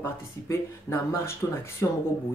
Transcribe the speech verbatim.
participer na marche ton action moko boye